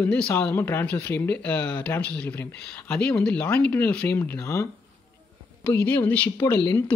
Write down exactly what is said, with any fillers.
வந்து சாதாரணமாக transfer framed transversal frame. அதே வந்து லாங்கிடியூனல் ஃப்ரேம்டுனா இப்போ இதே வந்து ஷிப்போட லென்த்